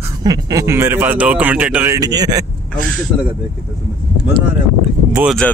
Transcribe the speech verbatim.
मेरे पास दो commentator ready हैं। अब कैसा लगा देख के? मजा आ रहा है आपको? बहुत ज्यादा।